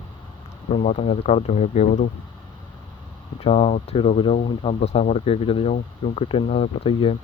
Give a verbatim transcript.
ਫਿਰ ਮਾਤਾ ਜਦ ਘਰ ਜਾਓ ਅੱਗੇ ਵਧੋ, ਜਾਂ ਉੱਥੇ ਰੁਕ ਜਾਓ ਜਾਂ ਬੱਸਾਂ ਫੜ ਕੇ ਅੱਗੇ ਚਲੇ ਜਾਓ, ਕਿਉਂਕਿ ਟ੍ਰੇਨਾਂ ਦਾ ਪਤਾ ਹੀ ਹੈ